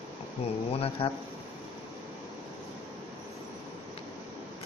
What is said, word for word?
หูนะครับ